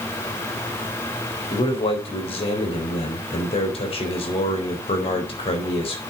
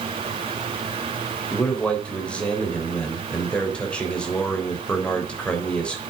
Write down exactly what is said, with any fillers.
He would have liked to examine him then, and there touching his lowering of Bernard de Cremius